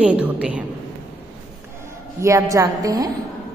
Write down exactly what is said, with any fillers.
छेद होते हैं। ये आप जानते हैं